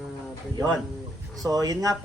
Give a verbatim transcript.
Yun. So, yun nga